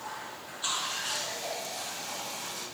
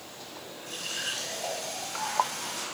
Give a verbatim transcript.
(no speech)